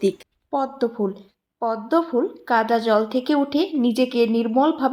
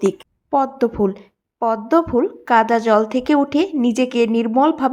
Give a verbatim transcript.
কার্তিক। পদ্ম ফুল। পদ্ম ফুল কাদা জল থেকে উঠে নিজেকে নির্মলভাবে